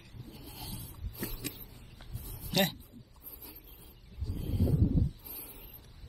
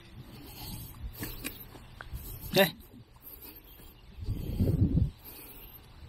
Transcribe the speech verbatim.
Eh.